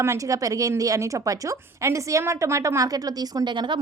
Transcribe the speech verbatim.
మంచిగా పెరిగింది అని చెప్పొచ్చు. అండ్ సిఎంఆర్ టొమాటో మార్కెట్లో తీసుకుంటే కనుక